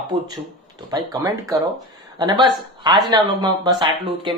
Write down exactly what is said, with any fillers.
આપું જ છું. તો ભાઈ કમેન્ટ કરો અને બસ આજના વ્લોગમાં બસ આટલું જ.